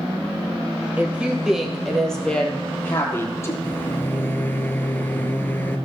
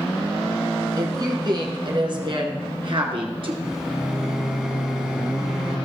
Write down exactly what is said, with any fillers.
If you think it has been happy to